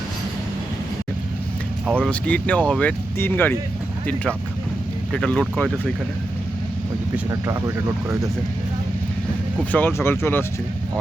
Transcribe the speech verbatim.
আবার স্কিট নেওয়া হবে তিন গাড়ি তিন ট্রাক, এটা লোড করা হইতেছে ওইখানে, ওই যে পিছনে ট্রাক ওইটা লোড করা হইতেছে। খুব সকাল সকাল চলে আসছি।